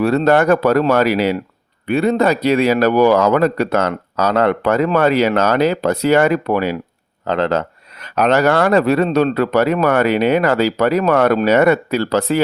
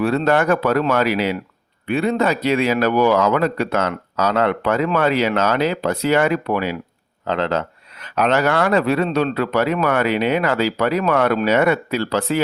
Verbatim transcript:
விருந்தாக பரிமாறினேன். விருந்தாக்கியது என்னவோ அவனுக்குத்தான். ஆனால் பரிமாறிய நானே பசியாறி போனேன். அடடா, அழகான விருந்தொன்று பரிமாறினேன். அதை பரிமாறும் நேரத்தில் பசிய